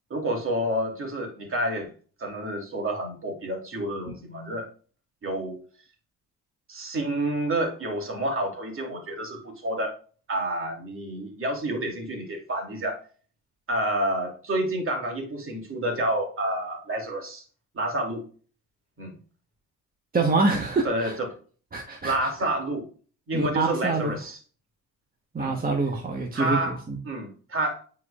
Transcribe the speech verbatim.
如果说就是你刚才也真的是说了很多比较旧的东西嘛，就是有新的有什么好推荐？我觉得是不错的啊、呃。你要是有点兴趣，你可以翻一下。呃，最近刚刚一部新出的叫呃 Lazarus 拉萨路，嗯，叫什么？这这拉萨路，英文就是 Lazarus。拉萨路好，有机会就是。嗯，他